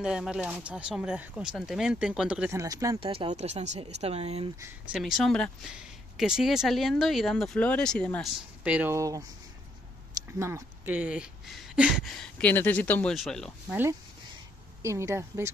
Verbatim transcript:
Además le da mucha sombra constantemente en cuanto crecen las plantas. La otra está en, estaba en semisombra, que sigue saliendo y dando flores y demás, pero vamos, que, que necesita un buen suelo, ¿vale? Y mirad, ¿veis